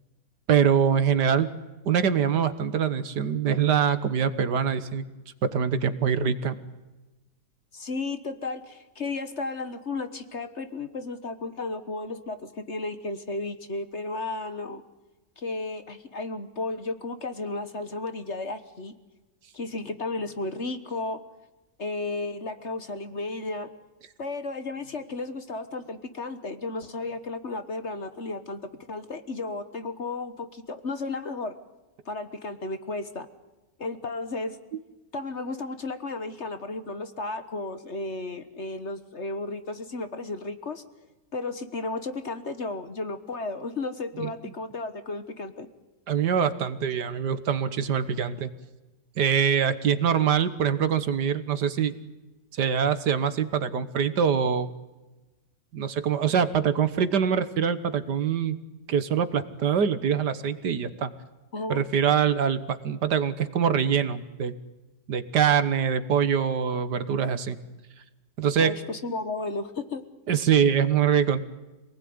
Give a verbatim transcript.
Pero en general, una que me llama bastante la atención es la comida peruana, dicen supuestamente que es muy rica. Sí, total. Que día estaba hablando con una chica de Perú y pues me estaba contando como de los platos que tiene y que el ceviche peruano, que hay, hay un pollo como que hacen una salsa amarilla de ají, que sí que también es muy rico, eh, la causa limeña, pero ella me decía que les gustaba bastante el picante. Yo no sabía que la comida peruana tenía tanto picante y yo tengo como un poquito, no soy la mejor para el picante, me cuesta. Entonces... También me gusta mucho la comida mexicana, por ejemplo, los tacos, eh, eh, los eh, burritos, sí me parecen ricos, pero si tiene mucho picante, yo, yo no puedo. No sé tú, a ti, ¿cómo te vas ya con el picante? A mí me va bastante bien, a mí me gusta muchísimo el picante. Eh, aquí es normal, por ejemplo, consumir, no sé si, si allá se llama así patacón frito o no sé cómo, o sea, patacón frito no me refiero al patacón que es solo aplastado y lo tiras al aceite y ya está. Me Ajá. refiero al, al pa- un patacón que es como relleno de, de carne, de pollo, verduras así. Uy, Entonces, pues un bueno. eh, sí, es muy rico.